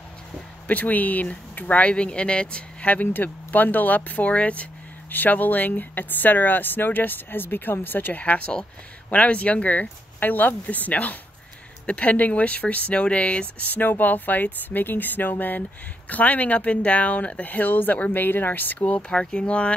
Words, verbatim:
between driving in it, having to bundle up for it, shoveling, et cetera. Snow just has become such a hassle. When I was younger, I loved the snow. The pending wish for snow days, snowball fights, making snowmen, climbing up and down the hills that were made in our school parking lot.